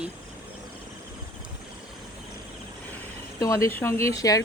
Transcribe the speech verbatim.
তোমাদের সঙ্গে শেয়ার